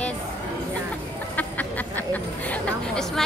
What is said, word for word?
Yes. Yan. Smile.